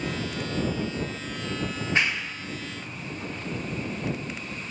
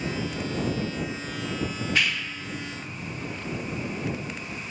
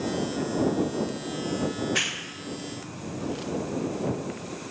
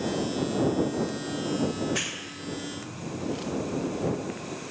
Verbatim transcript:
(no speech)